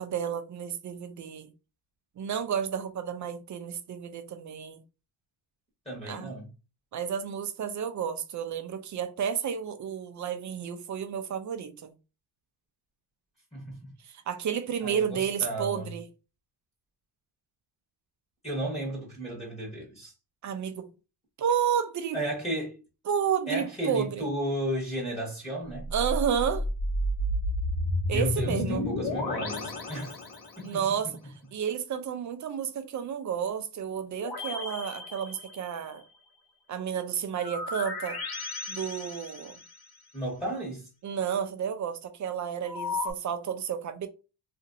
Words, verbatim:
dela nesse D V D. Não gosto da roupa da Maitê nesse D V D também. Também Ah, não. mas as músicas eu gosto. Eu lembro que até sair o, o Live in Rio foi o meu favorito. Aquele Ah, eu primeiro deles, gostava. Podre. Eu não lembro do primeiro D V D deles. Amigo, É, podre, aque, é podre, aquele podre. Tu Generación, né? Aham, Meu esse Deus, tenho mesmo. poucas memórias. Nossa, e eles cantam muita música que eu não gosto. Eu odeio aquela, aquela música que a, a mina do Maria canta, do... No Paris? Não, essa daí eu gosto. Aquela era liso, sensual, todo o seu cabelo.